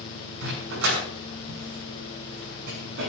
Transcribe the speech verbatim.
(no speech)